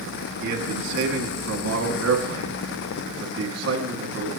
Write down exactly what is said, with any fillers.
He had been saving for a model airplane, but the excitement for the